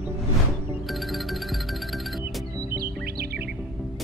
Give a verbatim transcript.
(no speech)